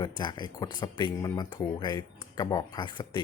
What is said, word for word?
เกิดจากไอ้ขดสปริงมันมาถูกไอ้กระบอกพลาสติก